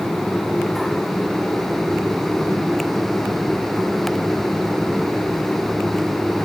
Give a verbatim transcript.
(no speech)